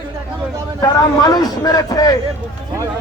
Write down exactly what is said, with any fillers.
যারা মানুষ মেরেছে